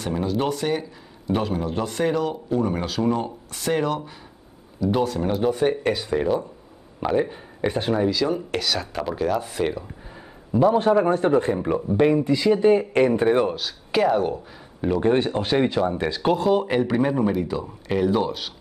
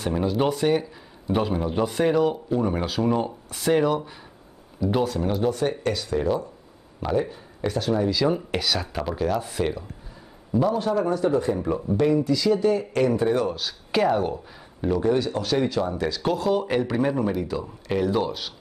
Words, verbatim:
menos doce, dos menos dos, cero, uno menos uno, cero, doce menos doce es cero, ¿vale? Esta es una división exacta porque da cero. Vamos ahora con este otro ejemplo, veintisiete entre dos. ¿Qué hago? Lo que os he dicho antes, cojo el primer numerito, el dos,